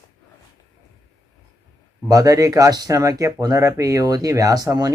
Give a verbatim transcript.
ಬದರಿಕಾಶ್ರಮಕ್ಕೆ ಪುನರಪಿ ಯೋಧಿ Vyasamuni